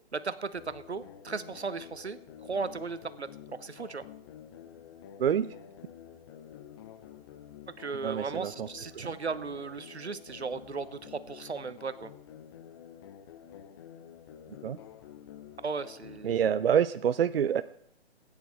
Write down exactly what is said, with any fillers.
La Terre plate est un complot, treize pour cent des Français croient en la théorie de la Terre plate. Alors que c'est faux, tu vois. Bah oui. Je crois que ah, vraiment, si, si tu regardes le, le sujet, c'était genre de l'ordre de trois pour cent, même pas, quoi. D'accord. Ah ouais, c'est... Mais euh, bah oui, c'est pour ça que...